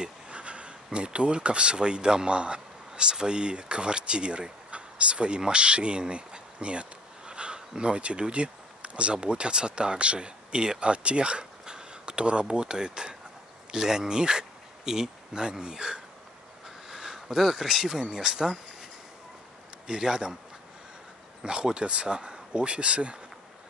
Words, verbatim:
не только в свои дома, свои квартиры, свои машины, нет. Но эти люди заботятся также и о тех, кто работает для них и на них. Вот это красивое место. И рядом находятся офисы